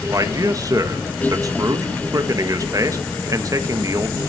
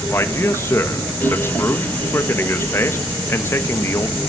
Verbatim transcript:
My dear sir, the fruit we're getting is based and taking the old